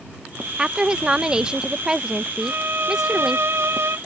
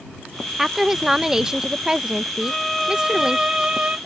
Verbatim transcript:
After his nomination to the presidency, Mister Lincoln